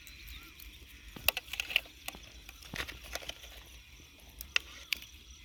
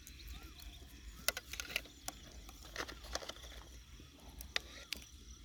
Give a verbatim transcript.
(no speech)